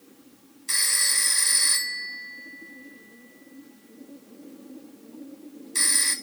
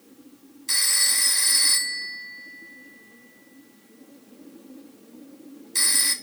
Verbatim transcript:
(no speech)